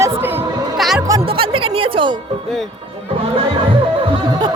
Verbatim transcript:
কার কোন দোকান থেকে নিয়েছো?